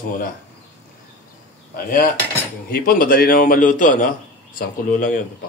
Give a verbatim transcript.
Muna. Mamaya, yung hipon madali naman maluto, ano? Isang kulo lang yun.